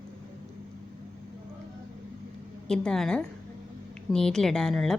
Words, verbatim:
ഇതാണ് നീഡിലിടാനുള്ള